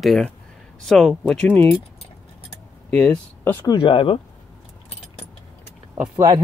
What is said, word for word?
there. So what you need is a screwdriver, a flathead